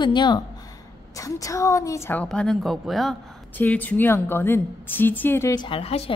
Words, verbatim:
은요 천천히 작업하는 거고요. 제일 중요한 거는 지지를 잘 하셔야